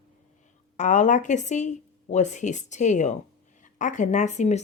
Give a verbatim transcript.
All I could see was his tail. I could not see Mister